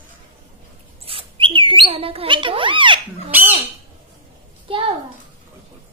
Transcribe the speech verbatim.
खाना खाएगा? हाँ। क्या हुआ?